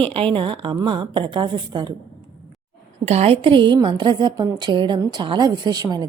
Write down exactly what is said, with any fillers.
అయిన అమ్మ ప్రకాశిస్తారు. గాయత్రి మంత్రజపం చేయడం చాలా విశేషమైనది.